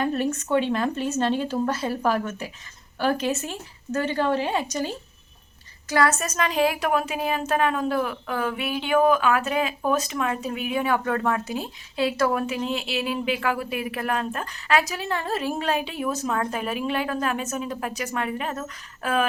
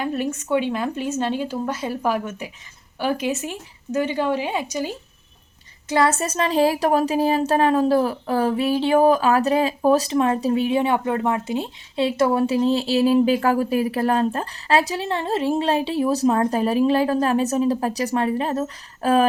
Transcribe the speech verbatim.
Ma'am links ಕೊಡಿ ma'am please, ನನಗೆ ತುಂಬ ಹೆಲ್ಪ್ ಆಗುತ್ತೆ. ಓಕೆ ಸಿ ದುರ್ಗಾ ಅವರೇ, ಆ್ಯಕ್ಚುಲಿ ಕ್ಲಾಸಸ್ ನಾನು ಹೇಗೆ ತೊಗೊತೀನಿ ಅಂತ ನಾನೊಂದು ವಿಡಿಯೋ ಆದರೆ ಪೋಸ್ಟ್ ಮಾಡ್ತೀನಿ, ವಿಡಿಯೋನೇ ಅಪ್ಲೋಡ್ ಮಾಡ್ತೀನಿ, ಹೇಗೆ ತೊಗೊತೀನಿ ಏನೇನು ಬೇಕಾಗುತ್ತೆ ಇದಕ್ಕೆಲ್ಲ ಅಂತ. ಆ್ಯಕ್ಚುಲಿ ನಾನು ರಿಂಗ್ ಲೈಟ್ ಯೂಸ್ ಮಾಡ್ತಾಯಿಲ್ಲ. ರಿಂಗ್ ಲೈಟ್ ಒಂದು ಅಮೆಝಾನಿಂದ ಪರ್ಚೇಸ್ ಮಾಡಿದರೆ ಅದು